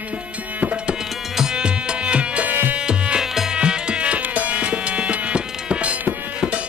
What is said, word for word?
(no speech)